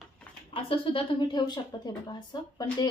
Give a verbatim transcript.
असं सुद्धा तुम्ही ठेवू शकता हे बघा असं, पण ते